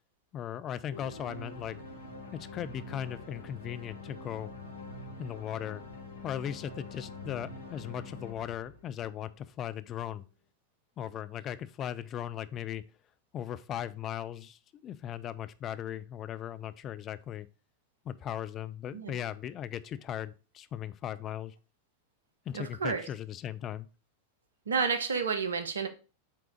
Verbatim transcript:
Or, or I think also I meant like, it could be kind of inconvenient to go in the water, or at least at the dis the as much of the water as I want to fly the drone over. Like I could fly the drone like maybe over five miles if I had that much battery or whatever. I'm not sure exactly what powers them, but yeah, but yeah be, I get too tired swimming five miles and taking pictures at the same time. No, and actually what you mentioned